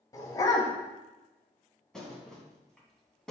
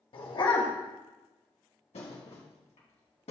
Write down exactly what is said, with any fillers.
Ah!